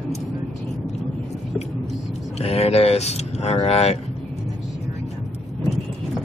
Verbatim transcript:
There it is. All right.